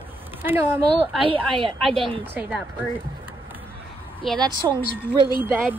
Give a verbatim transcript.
A normal. I, I, I didn't say that part. Yeah, that song's really bad.